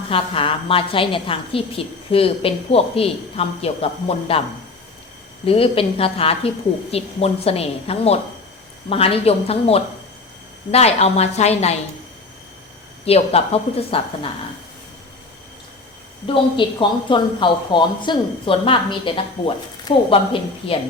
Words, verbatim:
คาถามาใช้ในทางที่ผิดคือเป็นพวกที่ทำเกี่ยวกับมนต์ดำหรือเป็นคาถาที่ผูกจิตมนต์เสน่ห์ทั้งหมดมหานิยมทั้งหมดได้เอามาใช้ในเกี่ยวกับพระพุทธศาสนาดวงจิตของชนเผ่าขอมซึ่งส่วนมากมีแต่นักบวชผู้บำเพ็ญเพียร